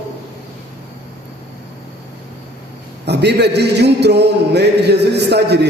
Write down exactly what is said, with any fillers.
A Bíblia diz de um trono, né, que Jesus está à direita.